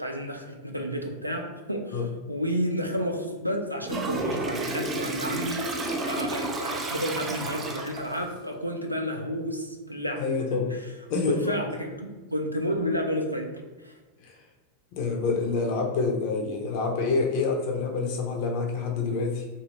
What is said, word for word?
عايزين ندخّل ابننا البيت وبتاع آه. ومدخّله مخصوص بس عشان عارف فكنت بقى مهووس باللعب. أيوه طبعًا. أيوه طبعًا. بالفعل كنت مدمن لعب Fortnite. ده ب الألعاب ال يعني الألعاب إيه إيه أكتر لعبة لسه معلّقة معاك لحد دلوقتي؟